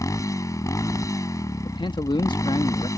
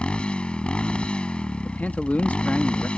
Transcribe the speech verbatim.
The pantaloon's crying.